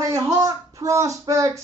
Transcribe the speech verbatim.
Hot prospects